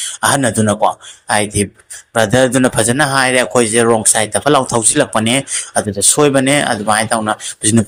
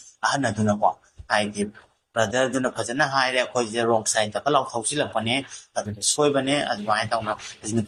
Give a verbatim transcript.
ahana duna ko ai di brother duna phajana hai re khoi je wrong side da phalau thausi lakpane adu da soi bane adu bai tauna bijnu